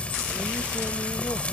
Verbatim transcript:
(no speech)